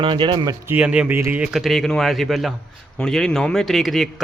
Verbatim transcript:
ਜਿਹੜਾ ਮੱਚੀ ਜਾਂਦੀ ਹੈ ਬਿਜਲੀ ਇੱਕ ਤਰੀਕ ਨੂੰ ਆਇਆ ਸੀ ਪਹਿਲਾਂ, ਹੁਣ ਜਿਹੜੀ ਨੌਵੇਂ ਤਰੀਕ ਦੀ ਇੱਕ